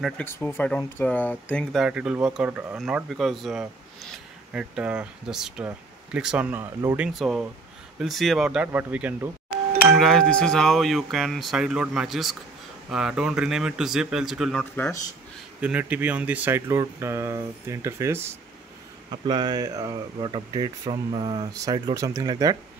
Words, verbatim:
Netflix spoof, I don't uh, think that it will work or not, because uh, it uh, just uh, clicks on uh, loading. So we'll see about that, what we can do. And guys, this is how you can sideload Magisk. Uh, don't rename it to zip, else it will not flash. You need to be on the sideload uh, the interface. Apply uh, what update from uh, sideload, something like that.